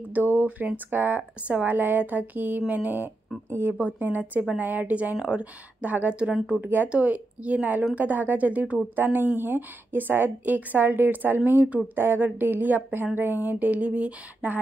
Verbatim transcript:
दो फ्रेंड्स का सवाल आया था कि मैंने ये बहुत मेहनत से बनाया डिज़ाइन और धागा तुरंत टूट गया। तो ये नायलॉन का धागा जल्दी टूटता नहीं है, ये शायद एक साल डेढ़ साल में ही टूटता है। अगर डेली आप पहन रहे हैं, डेली भी नहा